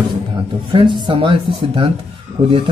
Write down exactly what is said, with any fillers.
सिद्धांत। तो फ्रेंड्स, समान स्थिति सिद्धांत को दिया था